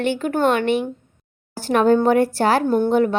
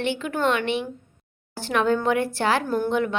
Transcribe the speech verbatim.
Good morning. আজ নভেম্বরের চার মঙ্গলবার।